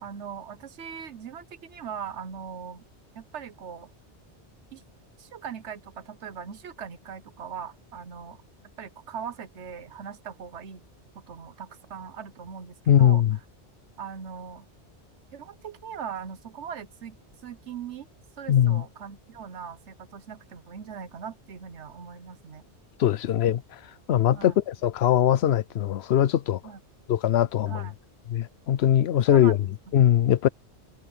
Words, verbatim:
あの、私、自分的には、あの、やっぱりこう、いっしゅうかんにいっかいとか、例えばにしゅうかんにいっかいとかは、あの、やっぱりこう交わせて話した方がいいこともたくさんあると思うんですけど、うん、あの、基本的には、あの、そこまで通、通勤にストレスうん、を感じるような生活をしなくてもいいんじゃないかなっていうふうには思いますね。そうですよね。まあ、全くね、その顔を合わさないっていうのは、それはちょっとはい。どうかなとは思いまはい。すね。本当におっしゃそうるように、なんですよ。うん、やっぱり